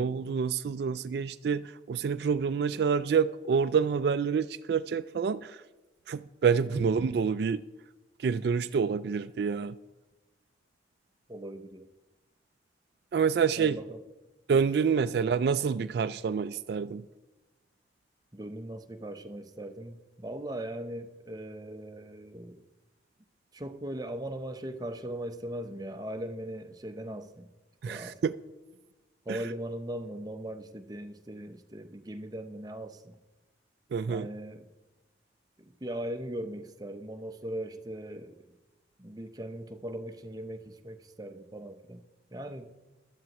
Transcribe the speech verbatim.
oldu, nasıldı, nasıl geçti, o seni programına çağıracak, oradan haberlere çıkaracak falan. Çok bence bunalım dolu bir geri dönüş de olabilirdi ya. Olabilir ya. Ama mesela şey, Vallahi döndün mesela nasıl bir karşılama isterdin? döndüm, nasıl bir karşılama isterdim? Vallahi yani eee, çok böyle aman aman şey karşılama istemezdim ya. Ailem beni şeyden alsın. İşte artık havalimanından mı normal işte de, işte işte bir gemiden mi ne alsın. Hı hı. Yani bir ailemi görmek isterdim. Ondan sonra işte bir kendimi toparlamak için yemek içmek isterdim falan filan. Yani